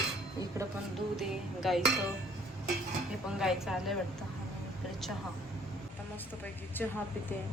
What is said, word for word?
इकडं पण दूध आहे गाईचं, हे पण गाईचं आलंय वाटतं. इकडे चहा, आता मस्तपैकी चहा पिते.